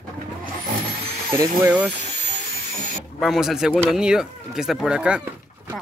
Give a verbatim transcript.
Tres huevos. Vamos al segundo nido, que está por acá.